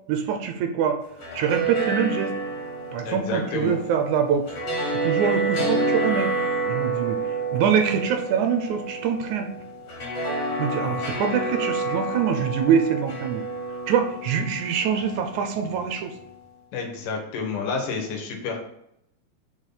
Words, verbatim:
Le sport, tu fais quoi? Tu répètes les mêmes gestes. Par exemple, quand tu veux faire de la boxe, c'est toujours le coup que tu remets. Dans l'écriture, c'est la même chose. Tu t'entraînes. Il me dit, alors c'est pas de l'écriture, c'est de l'entraînement. Je lui dis, oui, c'est de l'entraînement. Tu vois, je, je lui ai changé sa façon de voir les choses. Exactement. Là, c'est super.